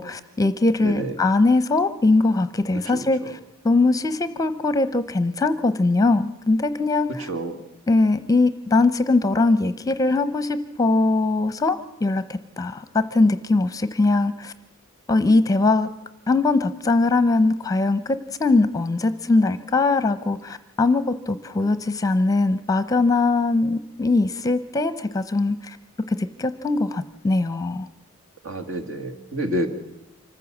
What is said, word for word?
얘기를 네네. 안 해서인 것 같기도 해요. 그쵸, 사실 그쵸. 너무 시시콜콜해도 괜찮거든요. 근데 그냥 그쵸. 예 이 '난 지금 너랑 얘기를 하고 싶어서 연락했다.' 같은 느낌 없이 그냥 어 이 대화 한 번 답장을 하면 '과연 끝은 언제쯤 날까?'라고 아무것도 보여지지 않는 막연함이 있을 때 제가 좀 그렇게 느꼈던 것 같네요. 아 네네. 근데 네